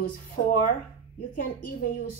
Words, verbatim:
Use four. You can even use